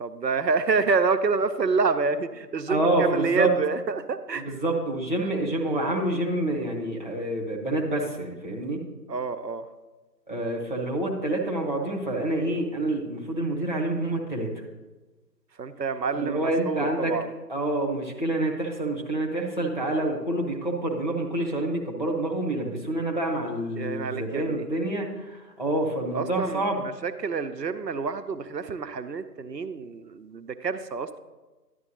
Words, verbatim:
طب ده يعني هو كده بقفل اللعبة يعني الجيم اه بكمالياته بالظبط. يعني. بالظبط، والجيم جيم هو عامله جيم يعني آه، بنات بس يعني فاهمني. اه اه. آه، فاللي هو التلاتة مع بعضهم، فانا ايه، انا المفروض المدير عليهم هما التلاتة. فانت يا فاللي معلم هو انت مسحول طبعا. عندك اه مشكله انها تحصل، مشكله انها تحصل، تعالى، وكله بيكبر دماغهم، كل شغالين بيكبروا دماغهم، يلبسوني انا بقى مع يا عيني عليك يا الزبائن ابني. والدنيا. اه فالموضوع اصلا صعب. مشاكل الجيم لوحده بخلاف المحلين التانيين ده كارثة اصلا.